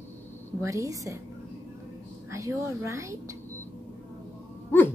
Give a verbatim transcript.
What is it? Are you all right?